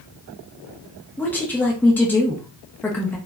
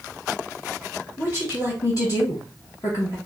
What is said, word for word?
What should you like me to do for compassion?